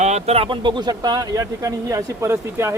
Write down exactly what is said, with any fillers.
तर आपण बघू शकता या ठिकाणी ही अशी परिस्थिती आहे।